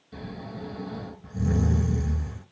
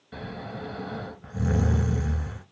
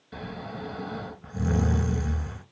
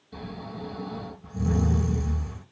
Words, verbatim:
(no speech)